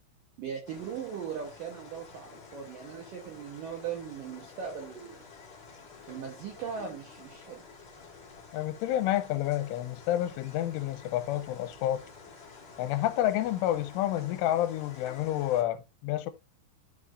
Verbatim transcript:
بيعتبروه روشنة ودوشة على الفاضي. يعني أنا شايف إن النوع ده من المستقبل في المزيكا مش مش حلو. أنا متفق معاك، خلي بالك يعني المستقبل في الدمج بين الثقافات والأصوات. يعني حتى الأجانب بقوا يسمعوا مزيكا عربي وبيعملوا آه، بيها